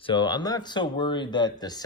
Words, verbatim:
So I'm not so worried that the